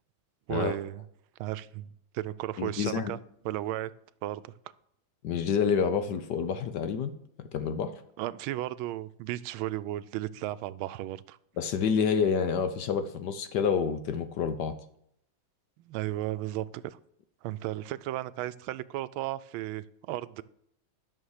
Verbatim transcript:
اه. وعارفين ترمي الكرة فوق مش دي سهل. السمكة ولو وقعت في أرضك. مش دي زي اللي بيلعبوها في فوق البحر تقريبا، جنب البحر. آه، في برضه بيتش فولي بول دي اللي تلعب على البحر برضه. بس دي اللي هي يعني اه في شبكة في النص كده وترموا الكرة لبعض. أيوه بالظبط كده. أنت الفكرة بقى إنك عايز تخلي الكرة تقع في أرض